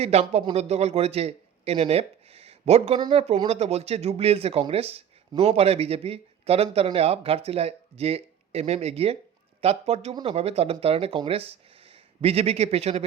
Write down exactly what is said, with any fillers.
Tampa পুনর্দখল করেছে এনএনএফ। Vote গণনার প্রবণতা বলছে জুবলি হিলসে কংগ্রেস, নোয়াপাড়ায় বিজেপি, তরণ তারণে আপ, ঘাটশিলায় যে এমএম এগিয়ে। তাৎপর্যপূর্ণভাবে তরণ তারণে কংগ্রেস বিজেপিকে পেছনে